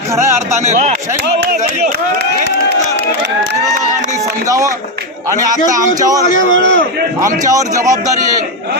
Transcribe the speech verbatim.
खऱ्या अर्थाने लोकशाही विरोधकांनी समजावं आणि आता आमच्यावर आमच्यावर जबाबदारी आहे